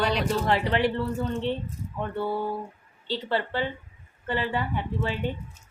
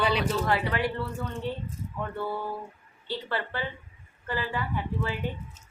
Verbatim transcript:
वाले दो हार्ट वाले बलून्स होंगे और दो एक पर्पल कलर दा हैप्पी बर्थडे